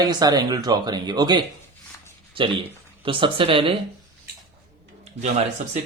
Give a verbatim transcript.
सारे angle draw करेंगे। Okay, चलिए तो सबसे पहले जो हमारे सबसे